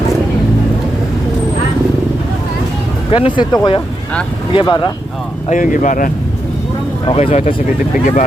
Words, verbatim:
Kano sito kuya? Ha? Gibara? Oo. Ayun, Gibara. Okay, so ito si Bitip Gibara.